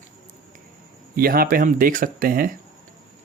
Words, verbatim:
यहाँ पे हम देख सकते हैं